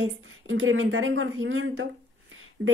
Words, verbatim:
es incrementar en conocimiento de